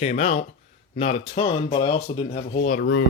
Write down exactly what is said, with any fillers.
came out. Not a ton, but I also didn't have a whole lot of room